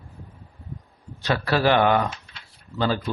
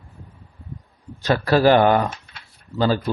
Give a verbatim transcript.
చక్కగా మనకు